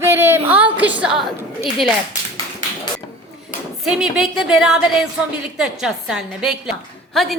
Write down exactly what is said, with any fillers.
Verim alkışla İdil'e. Semih bekle, beraber en son birlikte açacağız seninle. Bekle. Hadi.